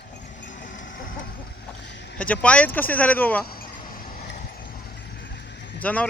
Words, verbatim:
ह्याचे पायच कसे झालेत बाबा जनावर